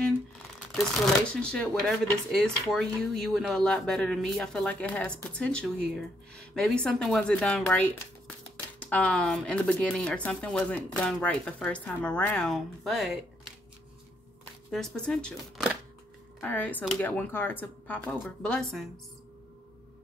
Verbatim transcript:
this relationship, whatever this is for you, you would know a lot better than me. I feel like it has potential here. Maybe something wasn't done right um, in the beginning, or something wasn't done right the first time around, but there's potential. All right, so we got one card to pop over. Blessings.